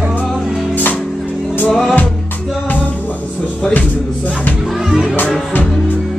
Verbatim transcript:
Switch places in the second.